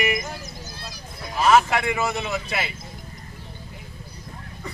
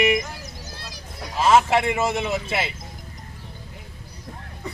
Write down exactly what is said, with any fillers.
ఆఖరి రోజులు వచ్చాయి.